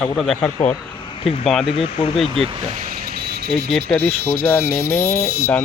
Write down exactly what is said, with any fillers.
ঠাকুরটা দেখার পর ঠিক বাঁ দিকে পড়বে এই গেটটা। এই গেটটা দিয়ে সোজা নেমে ডান